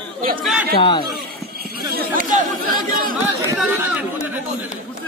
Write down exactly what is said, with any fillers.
चार